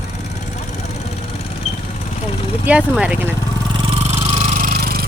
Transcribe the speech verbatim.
வித்தியாசமாக இருக்குண்ணே.